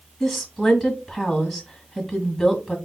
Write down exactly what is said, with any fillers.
This splendid palace had been built by